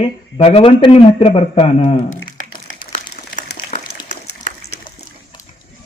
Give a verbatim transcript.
ಭಗವಂತ ನಿಮ್ಮ ಹತ್ತಿರ ಬರ್ತಾನ.